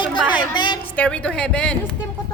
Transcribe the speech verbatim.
Bahay. Stairway to Heaven.